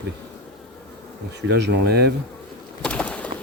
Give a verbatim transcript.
Donc celui-là, je l'enlève.